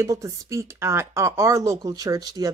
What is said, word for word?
able to speak at our, our local church the other